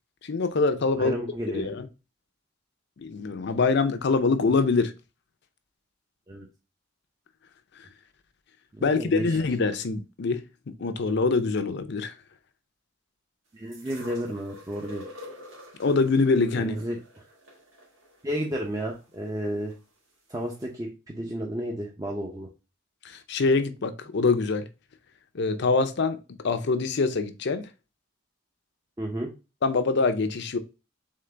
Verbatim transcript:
Şimdi o kadar kalabalık Bayram olabilir geliyor. ya. Bilmiyorum. Ha, bayramda kalabalık olabilir. Evet. Belki Bakalım denize neyse. gidersin bir motorla. O da güzel olabilir. Denizli'ye gidebilirim, evet, doğru değil. O da günübirlik hani. Denizli Şeye giderim ya. Ee, Tavas'taki pidecinin adı neydi? Baloğlu. Şeye git bak. O da güzel. Ee, Tavas'tan Afrodisyas'a gideceksin. Hı hı. Tam Babadağ'a geçiş yok.